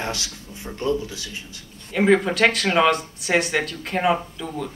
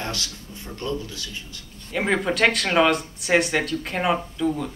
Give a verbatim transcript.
ask for, for global decisions. Embryo protection law says that you cannot do